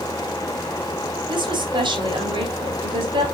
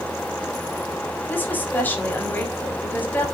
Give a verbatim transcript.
This was especially ungrateful because Beth